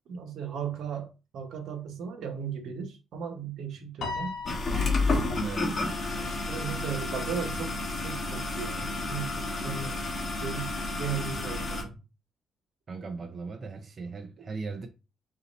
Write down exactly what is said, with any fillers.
Nasıl halka halka tatlısı var ya onun gibidir ama değişik türden. Böyle tadı da çok Kanka baklava da her şey her her yerde